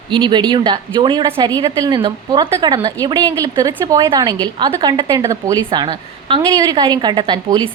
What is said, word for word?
ഇനി വെടിയുണ്ട ജോണിയുടെ ശരീരത്തിൽ നിന്നും പുറത്തു കടന്ന് എവിടെയെങ്കിലും തെറിച്ചു പോയതാണെങ്കിൽ അത് കണ്ടെത്തേണ്ടത് പോലീസാണ്. അങ്ങനെ ഒരു കാര്യം കണ്ടെത്താൻ പോലീസ്